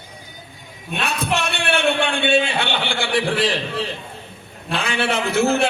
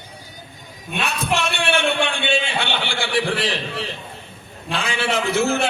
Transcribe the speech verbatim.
ਨੱਥ ਪਾ ਦੇ ਲੋਕਾਂ ਨੇ ਜਿਹੜੇ ਹੱਲ ਹੱਲ ਕਰਦੇ ਫਿਰਦੇ ਆ ਨਾ ਇਹਨਾਂ ਦਾ ਵਜੂਦ